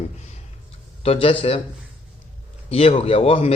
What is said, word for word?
तो जैसे ये हो गया, वो हमें